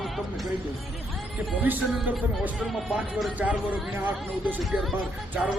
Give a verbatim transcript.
તમને કહી દઉં કે ભવિષ્યની અંદર તમે હોસ્ટેલમાં પાંચ વર્ષ ચાર વર્ષ આઠ નવ દસ અગિયાર બાર ચાર